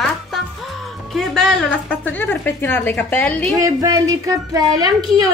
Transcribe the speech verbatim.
Che bello, la spazzolina per pettinarle i capelli. Che belli i capelli, anch'io